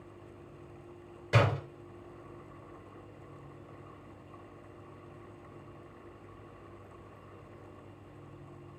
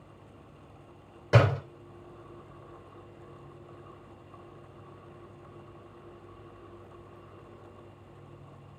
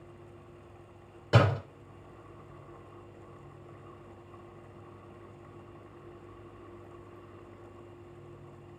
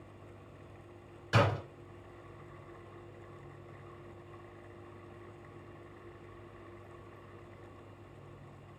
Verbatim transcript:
(no speech)